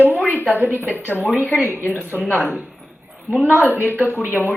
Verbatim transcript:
செம்மொழி தகுதி பெற்ற மொழிகள் என்று சொன்னால் முன்னால் நிற்கக்கூடிய மொழி